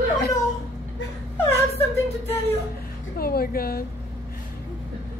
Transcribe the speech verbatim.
No, no. I have something to tell you. Oh my God.